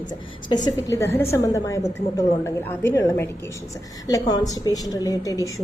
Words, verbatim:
specifically ദഹന സംബന്ധമായ ബുദ്ധിമുട്ടുകൾ ഉണ്ടെങ്കിൽ അതിനുള്ള മെഡിക്കേഷൻസ്, അല്ലെ കോൺസ്റ്റിപ്പേഷൻ റിലേറ്റഡ് ഇഷ്യൂ